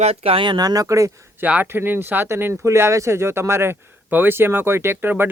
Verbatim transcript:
વાત કે અહીંયા નાનકડી જે આઠની સાતની ફૂલી આવે છે. જો તમારે ભવિષ્યમાં કોઈ ટ્રેક્ટર બદલે